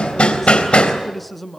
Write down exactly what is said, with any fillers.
criticism